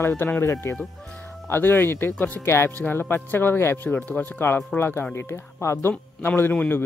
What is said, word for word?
അളവിൽ തന്നെ അങ്ങോട്ട് കട്ട് ചെയ്തു. അത് കഴിഞ്ഞിട്ട് കുറച്ച് ക്യാപ്സിക്കം, നല്ല പച്ച കളർ ക്യാപ്സിക്കം എടുത്തു, കുറച്ച് കളർഫുള്ളാക്കാൻ വേണ്ടിയിട്ട്. അപ്പോൾ അതും നമ്മളിതിന് മുന്നേ